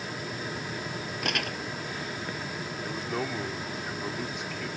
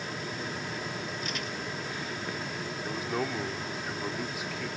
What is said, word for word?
There was no moon, and balloons came